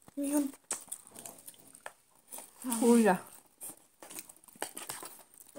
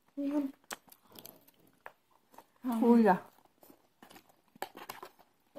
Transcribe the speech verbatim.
Yun. Kuya.